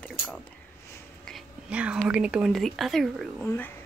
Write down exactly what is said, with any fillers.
they're called. Now we're gonna go into the other room